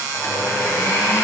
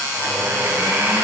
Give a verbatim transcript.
(no speech)